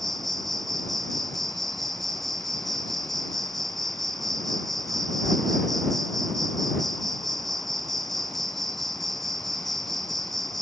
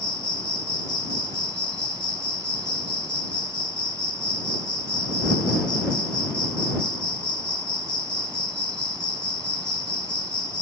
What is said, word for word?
(no speech)